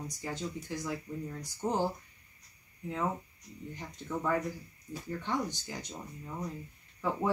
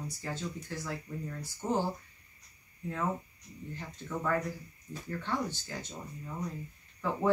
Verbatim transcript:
schedule, because like when you're in school, you know, you have to go by the your college schedule, you know, and but what